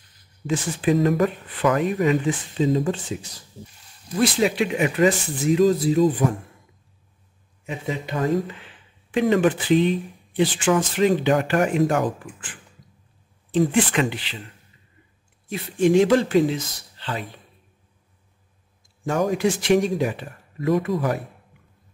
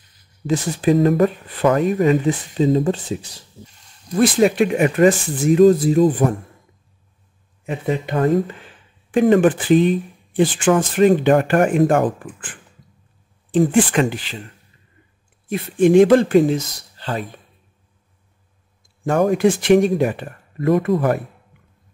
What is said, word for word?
This is pin number five and this is pin number six. We selected address zero zero one. At that time, pin number three is transferring data in the output. In this condition, if enable pin is high, now it is changing data low to high.